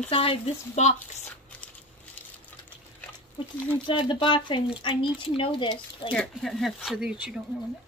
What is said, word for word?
inside this box. What is inside the box? I, I need to know this. Like, here, here, here, so that you don't ruin it.